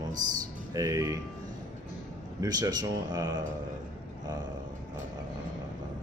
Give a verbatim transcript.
Et nous cherchons à, à, à,